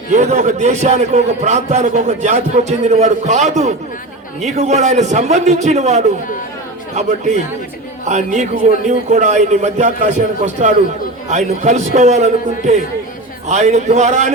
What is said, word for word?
ఏదో ఒక దేశానికి, ఒక ప్రాంతానికి, ఒక జాతికి చెందిన వాడు కాదు. నీకు కూడా ఆయన సంబంధించిన వాడు. కాబట్టి ఆ నీకు నీవు కూడా ఆయన మధ్యాకాశానికి వస్తాడు. ఆయన కలుసుకోవాలనుకుంటే ఆయన ద్వారా